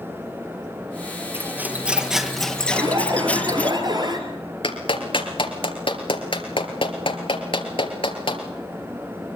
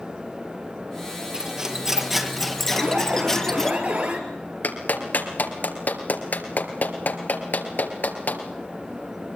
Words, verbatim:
(no speech)